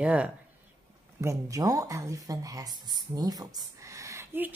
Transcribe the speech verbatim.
When your elephant has the sniffles, you